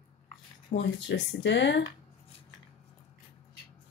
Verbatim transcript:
محیط رسیده